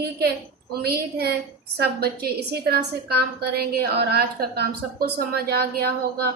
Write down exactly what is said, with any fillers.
ठीक है, उम्मीद है सब बच्चे इसी तरह से काम करेंगे और आज का काम सबको समझ आ गया होगा।